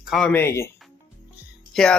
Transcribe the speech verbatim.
खावा मॅगी. हे